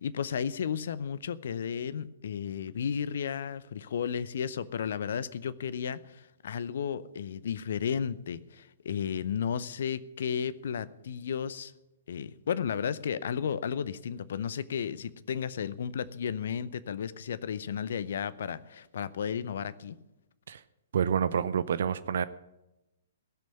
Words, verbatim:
Y pues ahí se usa mucho que den eh, birria, frijoles y eso, pero la verdad es que yo quería algo eh, diferente. Eh, no sé qué platillos, eh, bueno, la verdad es que algo, algo distinto, pues no sé que si tú tengas algún platillo en mente, tal vez que sea tradicional de allá para, para poder innovar aquí. Pues bueno, por ejemplo, podríamos poner